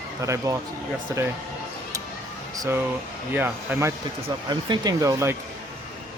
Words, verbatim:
that I bought yesterday. So yeah, I might pick this up. I'm thinking though, like,